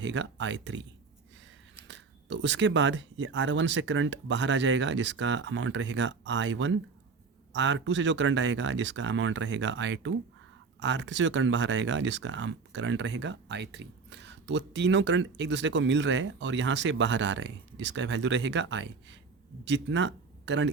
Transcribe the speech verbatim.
रहेगा I three. तो उसके बाद ये आर वन से करंट बाहर आ जाएगा जिसका अमाउंट रहेगा आई वन, आर टू से जो करंट आएगा जिसका अमाउंट रहेगा आई टू, आर थ्री से जो करंट बाहर आएगा जिसका करंट रहेगा आई थ्री। तो वो तीनों करंट एक दूसरे को मिल रहे हैं और यहाँ से बाहर आ रहे हैं जिसका वैल्यू रहेगा आई। जितना करंट